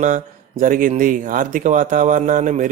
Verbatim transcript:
జరిగింది. ఆర్థిక వాతావరణాన్ని మెరుగు